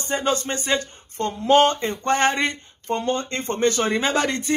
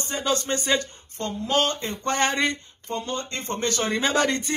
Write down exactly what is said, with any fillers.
send us message for more inquiry, for more information. Remember the